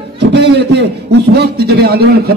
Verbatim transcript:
छुपे हुए थे। उस वक्त जब आंदोलन